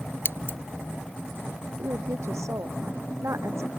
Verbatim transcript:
You appear to sulk, not at